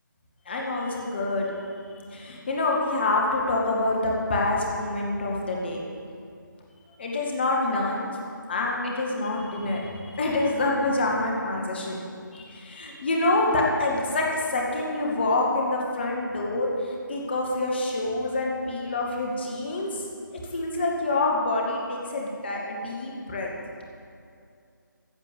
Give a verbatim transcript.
I'm also good. You know, we have to talk about the best moment of the day. It is not lunch and it is not dinner. It is the pajama transition. You know, the exact second you walk in the front door, kick off your shoes and peel off your jeans, it feels like your body takes a di- deep breath.